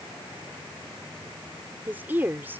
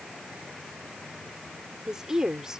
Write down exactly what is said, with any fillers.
His ears